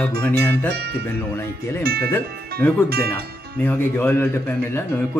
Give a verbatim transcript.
ගෘහණියන්ටත් තිබෙන්න ඕනයි කියලා. මොකද නොයෙකුත් දෙනා මේ වගේ ගෙවල් වලට පැමිණලා නොයෙකුත්